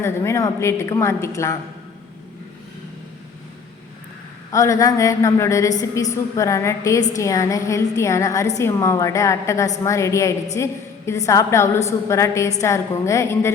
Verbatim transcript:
அதுமே நம்ம பிளேட்டுக்கு மாற்றிக்கலாம். அவ்வளோதாங்க, நம்மளோட ரெசிபி சூப்பரான டேஸ்டியான ஹெல்த்தியான அரிசி மாவோட அட்டகாசமாக ரெடி ஆகிடுச்சு. இது சாப்பிட அவ்வளோ சூப்பராக டேஸ்ட்டாக இருக்குங்க. இந்த